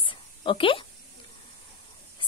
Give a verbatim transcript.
Okay.